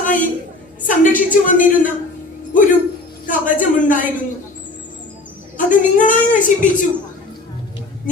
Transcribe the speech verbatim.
ആയി സംരക്ഷിച്ചു വന്നിരുന്ന ഒരു കവചമുണ്ടായിരുന്നു. അത് നിങ്ങളായി നശിപ്പിച്ചു.